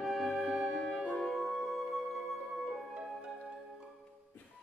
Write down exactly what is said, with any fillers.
(no speech)